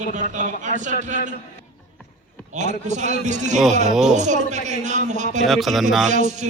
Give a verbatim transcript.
और कुशाल बिस्टी जी का दो सौ रुपए का इनाम वहां पर खतरनाक